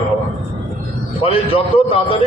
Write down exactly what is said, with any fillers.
ফলে যত তাড়াতাড়ি